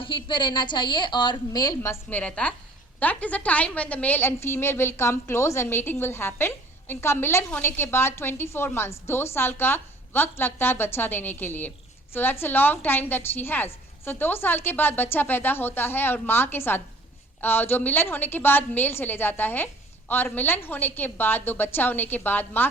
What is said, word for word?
Heat में रहना चाहिए और मेल मस्क में रहता है. That is a time when the male and female will come close and mating will happen. इनका मिलन होने के बाद twenty-four months, दो साल का वक्त लगता है बच्चा देने के लिए. So that's a long time that she has. So दो साल के बाद बच्चा पैदा होता है और माँ के साथ uh, जो मिलन होने के बाद मेल चले जाता है और मिलन होने के बाद दो बच्चा होने के बाद माँ